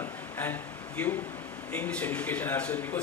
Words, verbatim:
and give English education as well, because